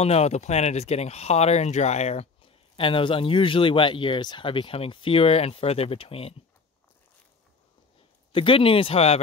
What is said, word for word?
know the planet is getting hotter and drier, and those unusually wet years are becoming fewer and further between. The good news, however,